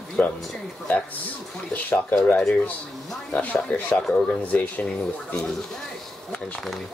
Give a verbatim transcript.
from X, the Shaka Riders, not Shaka, Shaka organization with the henchmen.